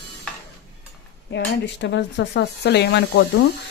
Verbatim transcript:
ఏమైనా డిస్టర్బెన్స్ అస్సలు ఏమనుకోవద్దు.